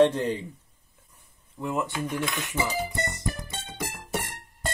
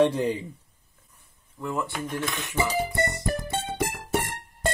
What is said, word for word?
Ready. We're watching Dinner for Schmucks.